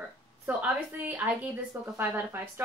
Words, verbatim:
So obviously I gave this book a five out of five stars.